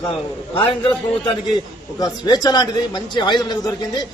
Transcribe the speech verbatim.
కాంగ్రెస్ ప్రభుత్వానికి ఒక స్వేచ్ఛ లాంటిది మంచి ఆయుధం దొరికింది.